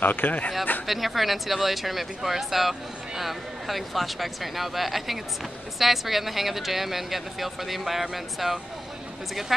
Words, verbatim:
Okay. Yeah, I've been here for an N C double A tournament before, so um, having flashbacks right now. But I think it's it's nice. We're getting the hang of the gym and getting the feel for the environment. So it was a good practice.